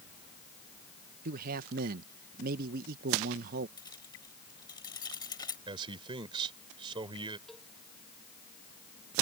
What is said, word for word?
Two half men. Maybe we equal one hope. As he thinks, so he is.